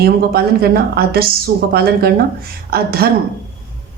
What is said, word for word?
नियमों का पालन करना, आदर्शों का पालन करना, अधर्म